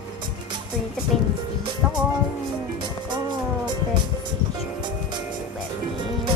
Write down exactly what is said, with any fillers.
ตัวนี้จะเป็นสีส้มแล้วก็เป็นสีชมพูแบบนี้